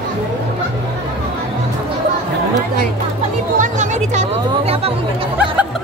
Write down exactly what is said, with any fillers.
Kami puan kami di jatuh, apa mungkin